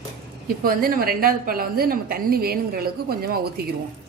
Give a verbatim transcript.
இப்போ வந்து நம்ம ரெண்டாவது பாலை வந்து நம்ம தண்ணி வேணுங்கிற அளவுக்கு கொஞ்சமாக ஊற்றிக்கிடுவோம்.